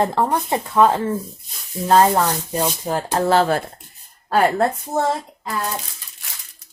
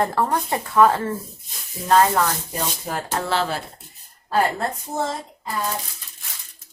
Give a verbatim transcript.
And almost a cotton nylon feel to it. I love it. All right, let's look at